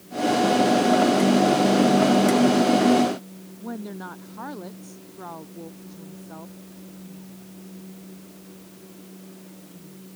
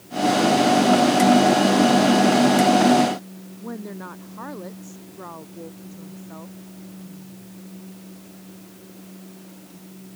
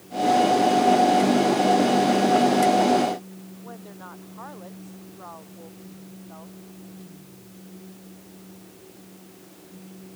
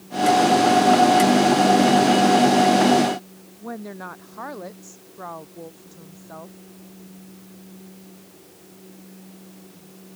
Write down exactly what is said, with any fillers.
When they're not harlots, growled Wolf to himself.